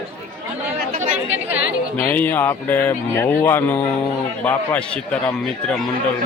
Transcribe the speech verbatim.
અહીંયા આપણે મહુવાનું બાપા સીતારામ મિત્ર મંડળ